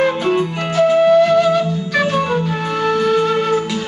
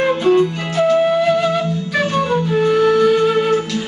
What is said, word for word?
(no speech)